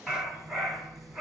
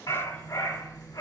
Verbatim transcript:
(no speech)